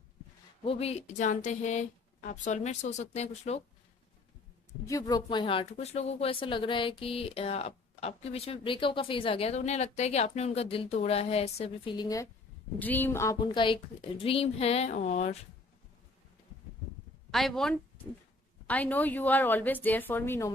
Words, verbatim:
वो भी जानते हैं। आप सोलमेट्स हो सकते हैं कुछ लोग। यू ब्रोक माई हार्ट, कुछ लोगों को ऐसा लग रहा है कि आप, आपके बीच में ब्रेकअप का फेज आ गया, तो उन्हें लगता है कि आपने उनका दिल तोड़ा है, ऐसे भी फीलिंग है। ड्रीम, आप उनका एक ड्रीम है। और I want I know you are always there for me know